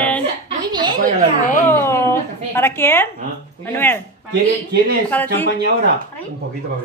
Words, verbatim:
Muy bien. Oh. ¿Para quién? ¿Ah? Manuel. ¿Quiere, ¿Quieres champaña ahora? Un poquito.